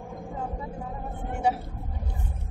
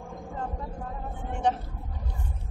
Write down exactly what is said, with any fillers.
네, 아빠한테 말아봤습니다.